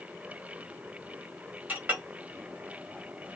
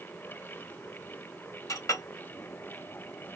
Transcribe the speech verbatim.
(no speech)